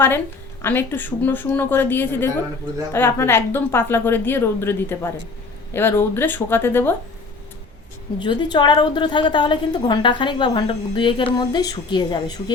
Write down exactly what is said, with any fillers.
পারেন। আমি একটু শুকনো শুকনো করে দিয়েছি দেখুন, তবে আপনারা একদম পাতলা করে দিয়ে রৌদ্রে দিতে পারেন। এবার রৌদ্রে শুকাতে দেব। যদি চড়া রৌদ্র থাকে তাহলে কিন্তু ঘন্টাখানিক বা ঘন্টা দুয়েকের মধ্যেই শুকিয়ে যাবে। শুকিয়ে